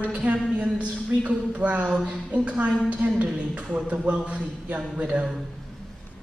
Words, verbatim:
Campion's regal brow inclined tenderly toward the wealthy young widow.